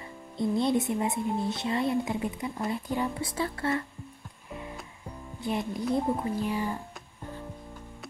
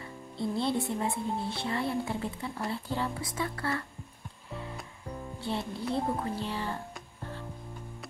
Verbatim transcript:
Ini edisi bahasa Indonesia yang diterbitkan oleh Tira Pustaka. Jadi bukunya